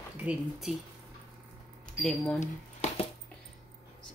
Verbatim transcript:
green tea, lemon.